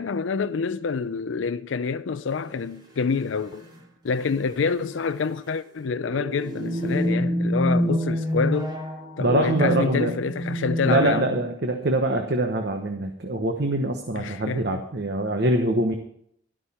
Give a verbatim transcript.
عملناه ده بالنسبة لإمكانياتنا الصراحة كانت جميل أوي، لكن الريال الصراحة اللي كان مخيب للآمال جدا السنة دي، يعني اللي هو بص لسكوادو. طب ده رغم أنت عايز مين تاني في رغم فرقتك عشان لا تلعب لا يعني؟ لا كده كده بقى، كده انا هزعل منك. هو في مين اصلا عشان حد يلعب يعني غير الهجومي؟